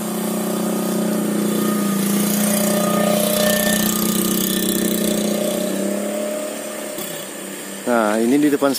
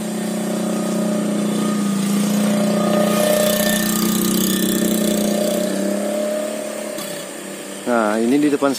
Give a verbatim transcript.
Nah, ini di depan